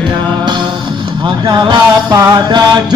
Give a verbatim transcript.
adalah pada